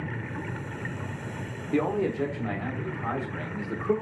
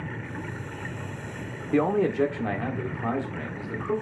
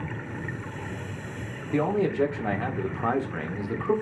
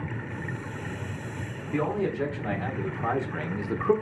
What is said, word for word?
The only objection I have to the prize ring is the crook.